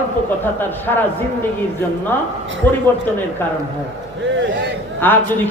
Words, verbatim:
অল্প কথা তার সারা জিন্দেগির জন্য পরিবর্তনের কারণ হয়। আর যদি